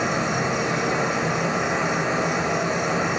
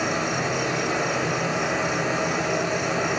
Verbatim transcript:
(no speech)